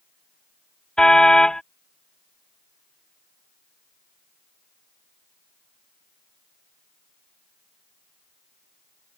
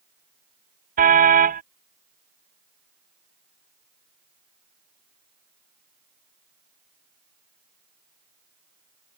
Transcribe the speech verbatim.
(no speech)